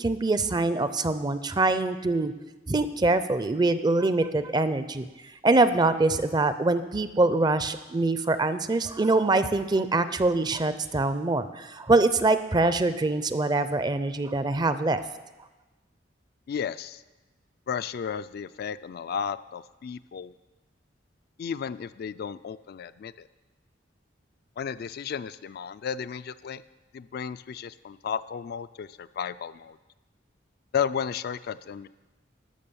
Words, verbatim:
can be a sign of someone trying to think carefully with limited energy. And I've noticed that when people rush me for answers, you know, my thinking actually shuts down more. Well, it's like pressure drains whatever energy that I have left. Yes, pressure has the effect on a lot of people, even if they don't openly admit it. When a decision is demanded immediately, the brain switches from thoughtful mode to survival mode. That when a shortcut and